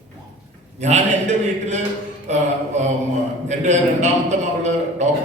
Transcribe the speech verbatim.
ഞാൻ എൻ്റെ വീട്ടിൽ എൻ്റെ രണ്ടാമത്തെ മകള് ഡോക്ടർ